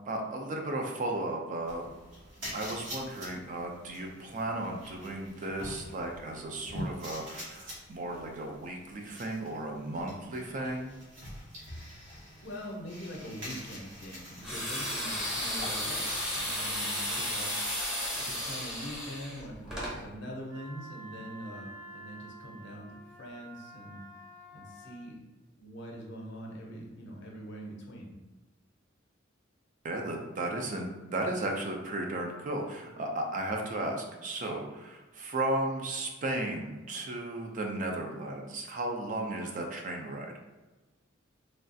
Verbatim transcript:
Uh, a little bit of follow-up. Uh, I was wondering, uh, do you plan on doing this like as a sort of a more like a weekly thing or a monthly thing? Well, maybe like a weekend thing. The Netherlands, and then uh, and then just come down to France and and see what is going on every you know everywhere in between. Yeah, that, that isn't that is actually pretty darn cool. Uh, I I have to ask. So, from Spain to the Netherlands, how long is that train ride?